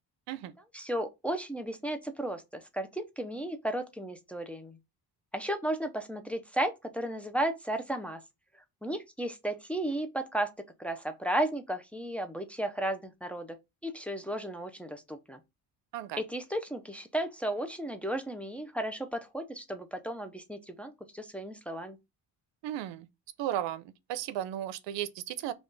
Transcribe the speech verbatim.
Мгм. Там все очень объясняется просто, с картинками и короткими историями. А еще можно посмотреть сайт, который называется Арзамас. У них есть статьи и подкасты как раз о праздниках и обычаях разных народов, и все изложено очень доступно. Ага. Эти источники считаются очень надежными и хорошо подходят, чтобы потом объяснить ребенку все своими словами. М, здорово. Спасибо, ну, что есть действительно